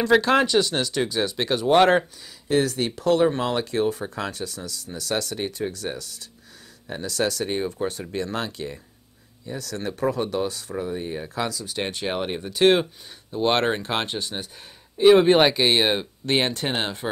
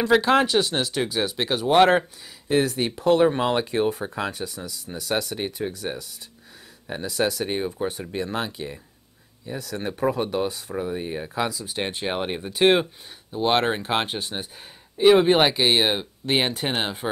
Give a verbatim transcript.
for consciousness to exist, because water is the polar molecule for consciousness necessity to exist. That necessity, of course, would be a manque. Yes, and the prohodos for the uh, consubstantiality of the two, the water and consciousness. It would be like a uh, the antenna for